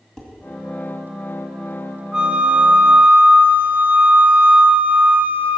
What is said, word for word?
(no speech)